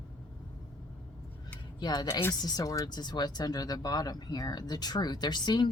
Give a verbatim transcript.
Yeah, the Ace of Swords is what's under the bottom here. The truth. They're seeing